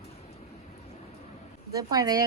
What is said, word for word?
ഇത് പഴയ